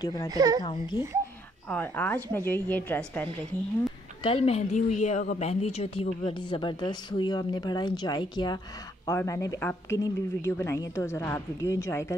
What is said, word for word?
Video बनाकर दिखाऊंगी। और आज मैं जो ये ड्रेस पहन रही हूँ, कल मेहंदी हुई है और मेहंदी जो थी वो बड़ी ज़बरदस्त हुई और हमने बड़ा इंजॉय किया और मैंने भी आपके लिए भी वीडियो बनाई है, तो ज़रा आप वीडियो इंजॉय कर